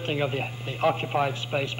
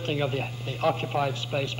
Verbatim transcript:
of the, the occupied space